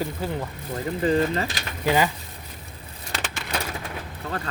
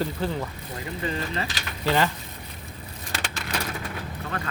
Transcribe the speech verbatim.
ขึ้นพึ่งว่ะสวยเดิมๆนะนี่นะ